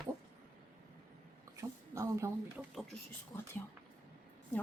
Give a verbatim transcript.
있고, 그죠? 남은 병원비도 또 줄 수 있을 것 같아요.